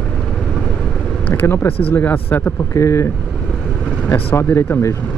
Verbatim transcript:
É que eu não preciso ligar a seta porque é só a direita mesmo.